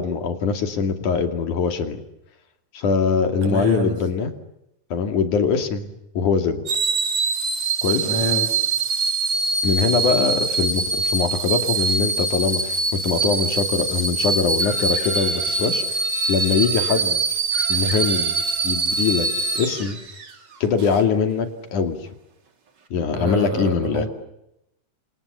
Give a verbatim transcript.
ابنه او في نفس السن بتاع ابنه اللي هو شيرين. فالمعلم تمام. اتبناه، تمام، واداله اسم وهو زد. كويس. تمام. من هنا بقى في المكت... في معتقداتهم ان انت طالما كنت مقطوع من شجره من شجره ونكره كده وما تسواش، لما يجي حد مهم يديلك اسم كده بيعلي منك قوي، يعني عمل لك قيمه من الاخر.